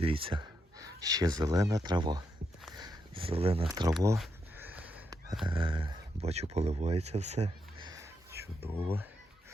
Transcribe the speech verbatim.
Дивіться, ще зелена трава. Зелена трава. Е, бачу, поливається все. Чудово.